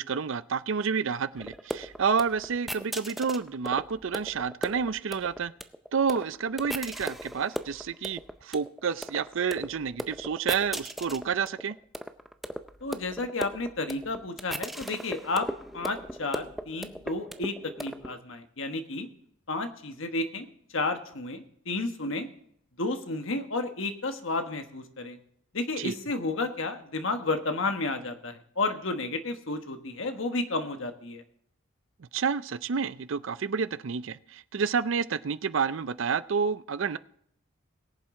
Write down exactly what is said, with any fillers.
करूँगा ताकि मुझे भी राहत मिले। और वैसे कभी-कभी तो दिमाग को तुरंत शांत करना ही मुश्किल हो जाता है। तो इसका भी कोई तरीका है आपके पास जिससे कि फ़ोकस या फिर जो नेगेटिव सोच है उसको रोका जा सके? तो जैसा कि आपने तरीका पूछा है, तो देखिए आप पाँच, चार, तीन, दो, एक तकनीक आज़माएँ। यानी कि पाँच चीज़ें देखें, चार छुएँ, तीन सुनें, दो सूंघें और एक का स्वाद महसूस करें। देखिए ठीक इससे है। होगा क्या, दिमाग वर्तमान में आ जाता है और जो नेगेटिव सोच होती है वो भी कम हो जाती है। अच्छा, सच में? ये तो काफ़ी बढ़िया तकनीक है। तो जैसा आपने इस तकनीक के बारे में बताया तो अगर